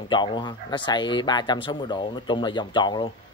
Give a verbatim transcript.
tròn luôn ha, nó xoay ba trăm sáu mươi độ, nói chung là vòng tròn luôn.